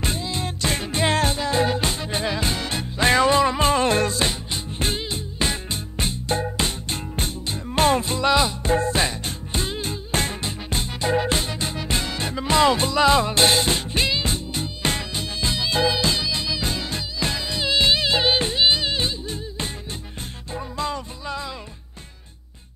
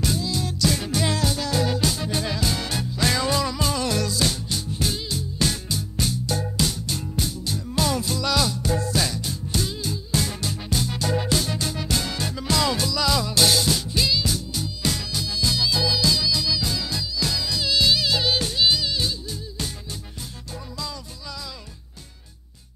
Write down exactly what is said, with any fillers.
get together. Yeah. Say I want a moon, moon for love. Say, let me moon for love.